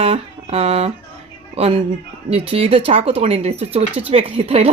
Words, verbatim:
ಒಂದು ಇದು ಚಾಕು ತೊಗೊಂಡಿನಿ ರೀ ಚುಚ್ಚು ಚುಚ್ಚಬೇಕ್ರಿ ಈ ಥರ ಎಲ್ಲ